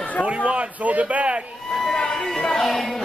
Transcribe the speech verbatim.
forty-one, hold it back.